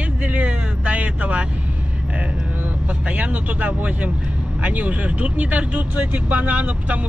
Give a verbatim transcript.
Ездили до этого, постоянно туда возим. Они уже ждут, не дождутся этих бананов, потому